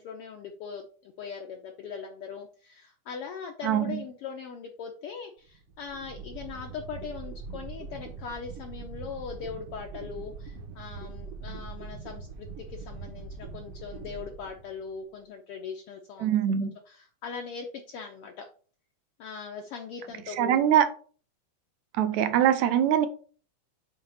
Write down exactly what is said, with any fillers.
ఇంట్లోనే ఉండిపో పోయారు గదా! పిల్లలందరూ. అలా తను గూడా అవును. ఇంట్లోనే ఉండిపోతే ఆహ్, ఇగ నాతో పాటే ఉంచుకొని తనకి ఖాళీ సమయంలో దేవుడి పాటలు ఆహ్, ఆహ్, మన సంస్కృతికి సంబంధించిన కొంచెం దేవుడి పాటలు, కొంచెం ట్రెడిషనల్ సాంగ్స్ హ్మ్. కొంచెం అలా నేర్పించా అన్నమాట. ఆహ్, ఓకే. సంగీతంతో కూడి. సడెన్‌గా ఓకే. అలా సడెన్‌గా ని